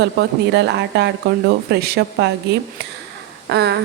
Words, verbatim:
ಸ್ವಲ್ಪ ಹೊತ್ತು ನೀರಲ್ಲಿ ಆಟ ಆಡಿಕೊಂಡು ಫ್ರೆಶ್ ಅಪ್ ಆಗಿ